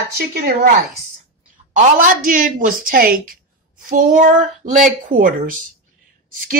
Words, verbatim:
chicken and rice. All I did was take four leg quarters, skin